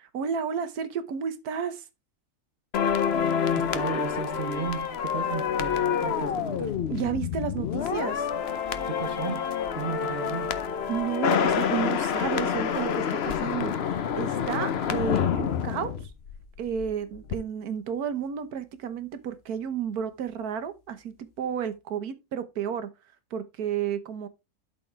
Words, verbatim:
Hola, hola Sergio, ¿cómo estás? Estoy, estoy, estoy bien. ¿Qué pasa? ¿Qué, qué me puedes comentar? ¿Ya viste las noticias? ¿Qué pasó? No me enteré de nada. No, o sea, no sabes ahorita lo que está pasando. Está eh, un caos eh, en, en todo el mundo prácticamente porque hay un brote raro, así tipo el COVID, pero peor, porque como